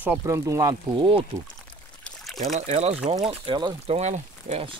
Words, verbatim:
soprando de um lado para o outro, ela, elas vão, elas, então ela, elas